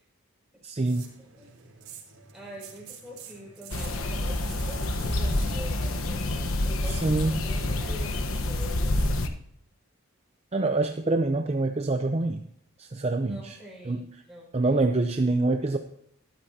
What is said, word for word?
Sim. Ai, muito fofinho também. Eu gosto bastante de anime. Eu gosto de Sim. ver diferentes histórias. Ah, não, acho que pra mim não tem um episódio ruim, Não sinceramente. Eu, tem, não eu não tem. lembro de nenhum episódio.